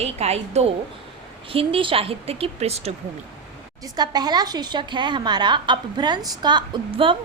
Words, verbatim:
इकाई दो हिंदी साहित्य की पृष्ठभूमि, जिसका पहला शीर्षक है हमारा अपभ्रंश का उद्भव